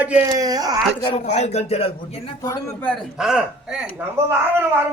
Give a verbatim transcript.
ஆட்டுக்காரன் boil கழிச்சாரு என்ன கொடுமை பாரு நம்ம வாங்கணும்